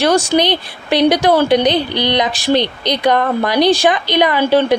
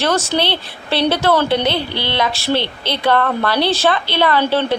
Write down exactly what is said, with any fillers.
జ్యూస్ని పిండుతూ ఉంటుంది లక్ష్మి. ఇక మనీష ఇలా అంటుంటుంది,